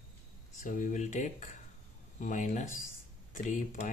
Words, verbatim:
So we will take minus three point